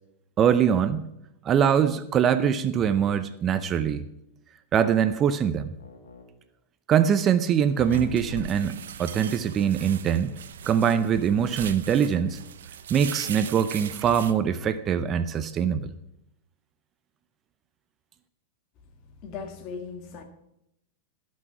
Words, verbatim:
early on allows collaboration to emerge naturally rather than forcing them. Consistency in communication and authenticity in intent, combined with emotional intelligence, makes networking far more effective and sustainable. That's very insightful.